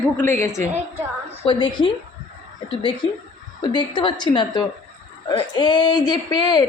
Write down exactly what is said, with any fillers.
ভুক লেগেছে কই দেখি একটু দেখি ওই দেখতে পাচ্ছি না তো এই যে পেট